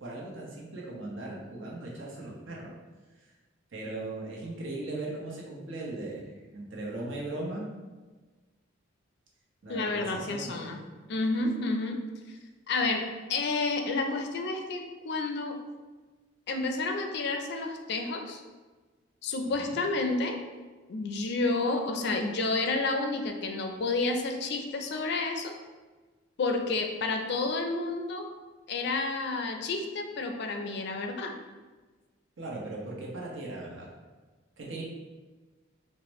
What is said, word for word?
por algo tan simple como andar jugando echados a los perros. Pero es increíble ver cómo se cumple el de entre broma y broma, la La verdad verdad sí asoma. asoma. Ujú, ujú. A ver, eh, la cuestión es que cuando empezaron a tirarse los tejos, supuestamente yo, o sea, yo era la única que no podía hacer chistes sobre eso, porque para todo el mundo era chiste, pero para mí era verdad. Claro, pero ¿por qué para ti era verdad? ¿Qué te